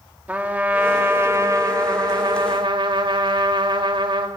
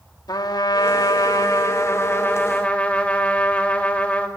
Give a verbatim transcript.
(no speech)